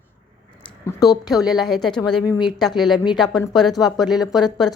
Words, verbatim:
टोप ठेवलेला आहे, त्याच्यामध्ये मी मीठ टाकलेलं आहे. मीठ आपण परत वापरलेलं परत परत